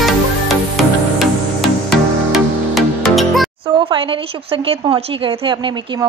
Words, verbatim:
so finally शुभ संकेत पहुंच ही गए थे अपने मिकी माउस